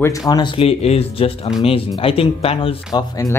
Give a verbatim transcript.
which honestly is just amazing. I think panels of enlightenment